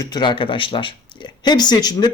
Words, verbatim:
arkadaşlar. Hepsi için de